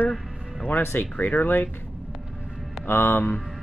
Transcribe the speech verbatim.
I want to say Crater Lake. Um,